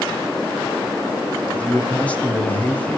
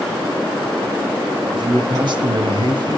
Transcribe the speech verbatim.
You passed your